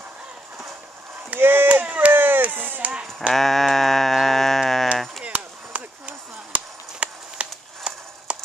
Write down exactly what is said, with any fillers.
Yay, Chris! Ah. Uh,